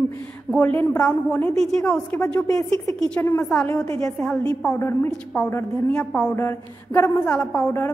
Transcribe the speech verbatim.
Golden brown होने दीजिएगा। उसके बाद जो बेसिक से किचन में मसाले होते हैं जैसे हल्दी पाउडर, मिर्च पाउडर, धनिया पाउडर, गरम मसाला पाउडर,